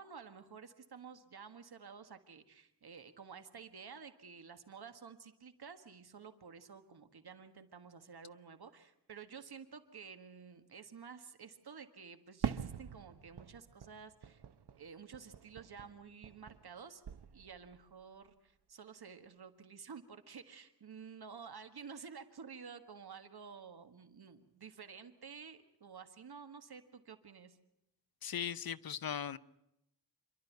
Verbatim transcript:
o a lo mejor es que estamos ya muy cerrados a que, eh, como a esta idea de que las modas son cíclicas y solo por eso como que ya no intentamos hacer algo nuevo, pero yo siento que mm, es más esto de que pues ya existen como que muchas cosas, eh, muchos estilos ya muy marcados y a lo mejor solo se reutilizan porque no, a alguien no se le ha ocurrido como algo mm, diferente o así, no, no sé, ¿tú qué opines? Sí, sí, pues no.